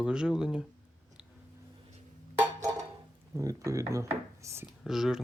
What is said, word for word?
Живлення. Відповідно, жирне.